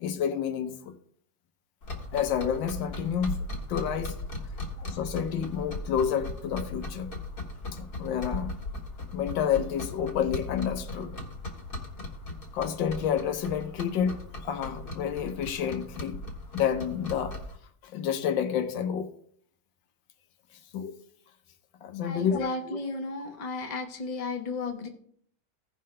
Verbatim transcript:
is very meaningful. As awareness continues to rise, society moves closer to the future, where uh, mental health is openly understood, constantly addressed and treated uh, very efficiently than the just a decades ago. So, as I Yeah, believe, exactly. You know, I actually I do agree.